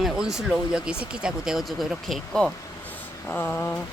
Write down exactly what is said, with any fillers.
온술로 여기 새끼자구 되어주고 이렇게 있고, 어,